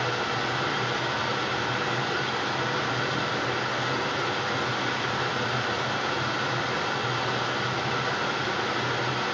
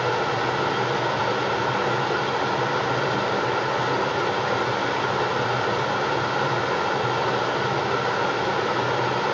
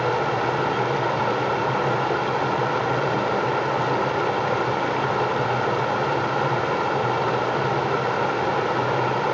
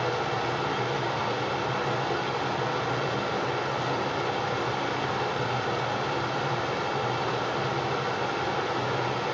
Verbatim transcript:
(no speech)